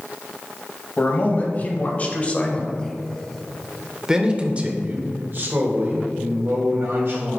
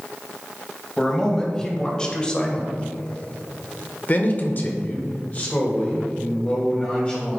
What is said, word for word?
For a moment, he watched her silently. Then he continued, slowly, in low, nonchalant